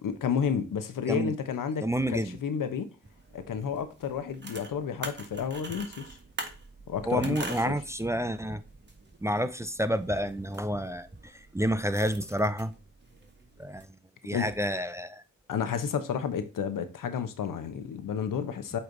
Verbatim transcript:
كان مهم، بس في الريال كان انت كان عندك كان مهم كانش جدا. فيه مبابي، كان هو اكتر واحد يعتبر بيحرك الفرقه هو فينيسيوس، هو اكتر هو واحد مو ما بيأثر. اعرفش بقى، ما اعرفش السبب بقى ان هو ليه ما خدهاش بصراحة. يعني دي حاجة. انا حاسسها بصراحه بقت بقت حاجه مصطنعه، يعني البالون دور بحسها